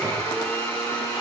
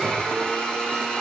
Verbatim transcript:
(no speech)